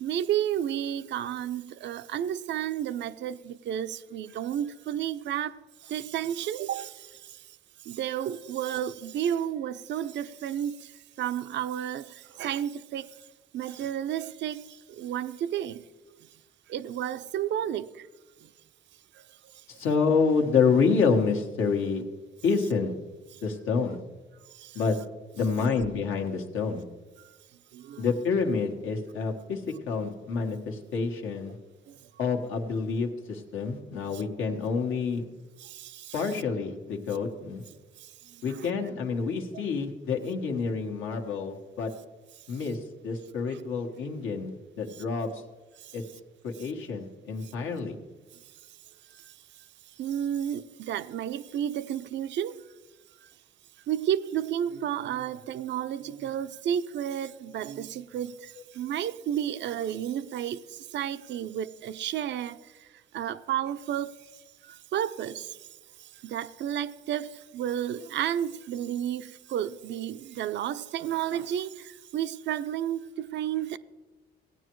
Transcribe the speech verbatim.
Maybe we can't uh, understand the method because we don't fully grasp the tension. Their worldview was so different from our scientific, materialistic one today. It was symbolic. So the real mystery isn't the stone, but the mind behind the stone. The pyramid is a physical manifestation of a belief system. Now we can only partially decode. mm, We can, I mean, we see the engineering marvel, but miss the spiritual engine that drives its creation entirely. Mm, that might be the conclusion. We keep looking for a technological secret, but the secret might be a unified society with a shared, uh, powerful purpose. That collective will and belief could be the lost technology we're struggling to find.